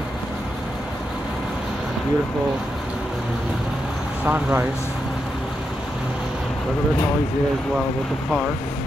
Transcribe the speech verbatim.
Beautiful sunrise. A little bit noisy as well with the cars.